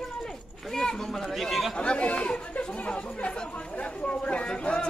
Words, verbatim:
देखिएगा